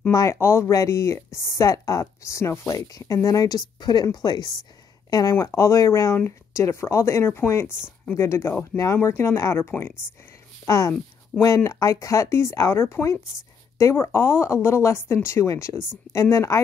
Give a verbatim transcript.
my already set up snowflake, and then I just put it in place. And I went all the way around, did it for all the inner points. I'm good to go. Now I'm working on the outer points. Um, when I cut these outer points, they were all a little less than two inches. And then I